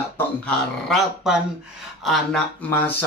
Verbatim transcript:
pengharapan anak masa